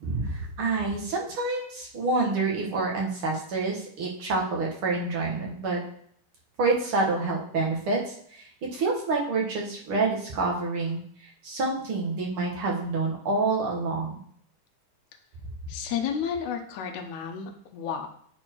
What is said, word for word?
I sometimes wonder if our ancestors ate chocolate for enjoyment, but for its subtle health benefits, it feels like we're just rediscovering something they might have known all along. Cinnamon or cardamom? Wow.